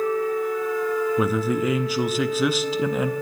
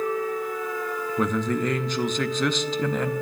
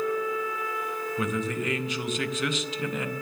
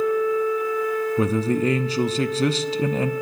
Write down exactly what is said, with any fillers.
Whether the angels exist in an